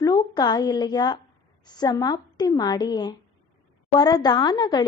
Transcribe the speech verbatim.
flu ಕಾಯಿಲೆಯ ಸಮಾಪ್ತಿ ಮಾಡಿಯೇ ವರದಾನಗಳಿಗೆ